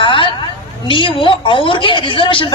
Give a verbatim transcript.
ನೀವು ಅವ್ರಿಗೆ ರಿಸರ್ವೇಶನ್